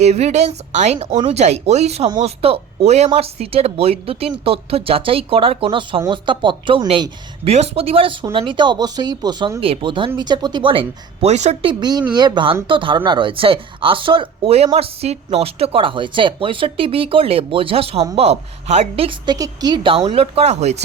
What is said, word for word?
Evidence আইন অনুযায়ী ওই সমস্ত ওএমআর সিটের বৈদ্যুতিন তথ্য যাচাই করার কোনো সংস্থাপত্রও নেই। বৃহস্পতিবারের শুনানিতে অবশ্যই এই প্রসঙ্গে প্রধান বিচারপতি বলেন, পঁয়ষট্টি বি নিয়ে ভ্রান্ত ধারণা রয়েছে। আসল ওএমআর সিট নষ্ট করা হয়েছে। পঁয়ষট্টি বি করলে বোঝা সম্ভব হার্ড ডিস্ক থেকে কী ডাউনলোড করা হয়েছে।